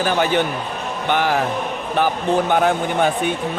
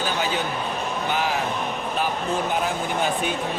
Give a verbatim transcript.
ta bài dừng ba đập buôn ba đây mua cho mà xí